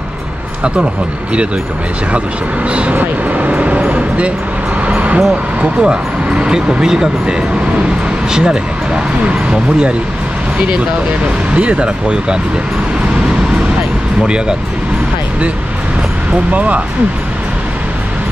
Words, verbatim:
後の方に入れといてもいいし、外してもいいし、はい、でもうここは結構短くてしなれへんから、うん、もう無理やり入れてあげる。入れたらこういう感じで盛り上がって、はい、でほんまは、うん